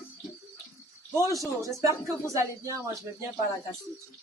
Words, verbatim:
Bonjour, j'espère que vous allez bien. Moi, je vais bien par la grâce de Dieu.